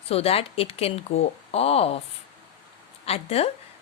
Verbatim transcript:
so that it can go off at the